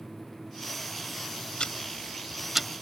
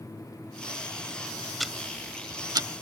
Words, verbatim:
(no speech)